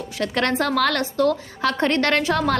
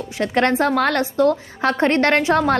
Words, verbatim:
शेतकऱ्यांचा माल असतो हा खरेदीदारांच्या माल